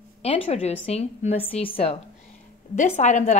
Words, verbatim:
Introducing Macizo. This item that